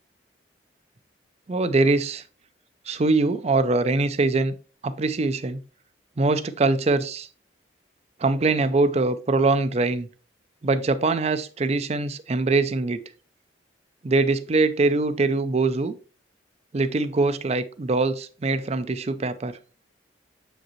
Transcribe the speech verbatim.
Oh, there is Suyu or uh, rainy season appreciation. Most cultures complain about uh, prolonged rain, but Japan has traditions embracing it. They display teru teru bozu, little ghost like dolls made from tissue paper.